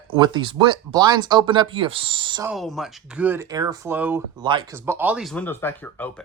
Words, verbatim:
with these blinds open up, you have so much good airflow, light, because all these windows back here are open.